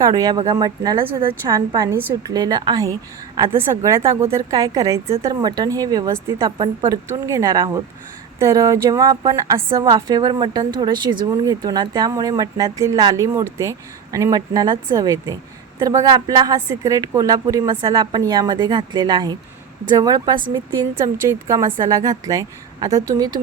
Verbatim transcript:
काढूया. बघा मटणाला सुद्धा छान पाणी सुटलेलं आहे. आता सगळ्यात अगोदर काय करायचं तर मटण हे व्यवस्थित आपण परतून घेणार आहोत. तर जेव्हा आपण असं वाफेवर मटण थोडं शिजवून घेतो ना त्यामुळे मटणातली लाली मोडते आणि मटणाला चव येते. तर बघा आपला हा सिक्रेट कोल्हापुरी मसाला आपण यामध्ये घातलेला आहे. जवळपास मी तीन चमचे इतका मसाला घातला आहे. आता तुम्ही